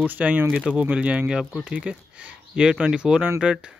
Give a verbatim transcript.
Fruits चाहिए होंगे तो वो मिल जाएंगे आपको, ठीक है। ये ट्वेंटी फोर हंड्रेड